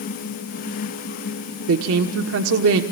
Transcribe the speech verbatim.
They came through Pennsylvania.